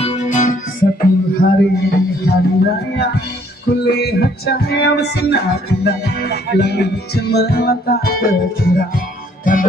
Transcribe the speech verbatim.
Satu hari hari raya, ku lihat cahaya bersinar indah, langit cemerlang tak terkira.